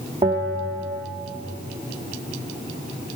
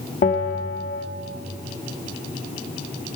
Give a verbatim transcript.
(no speech)